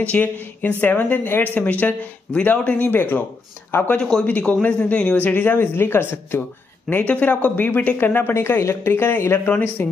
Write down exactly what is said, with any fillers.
चाहिए इन seventh and eight semester without any backlog. आपका जो कोई भी रिकॉग्नाइज नहीं तो यूनिवर्सिटी से आप इजिली कर सकते हो, नहीं तो फिर आपको बी बी टेक करना पड़ेगा इलेक्ट्रिकल एंड इलेक्ट्रॉनिक्स